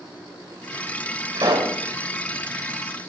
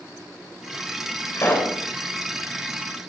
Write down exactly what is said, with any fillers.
(no speech)